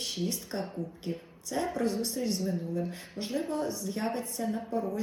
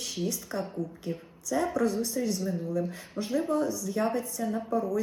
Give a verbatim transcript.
Шістка кубків. Це про зустріч з минулим. Можливо, з'явиться на порозі